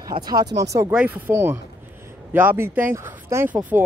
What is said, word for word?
I talked to him. I'm so grateful for him. Y'all be thank, thankful for